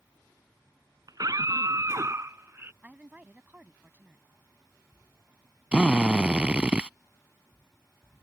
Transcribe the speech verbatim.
I have invited a party for tonight.